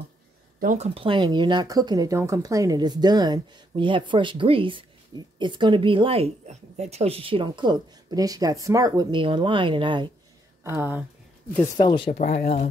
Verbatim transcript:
Don't complain. You're not cooking it. Don't complain it. It's done. When you have fresh grease, it's going to be light. That tells you she don't cook. But then she got smart with me online, and I, uh, this fellowship, I, uh,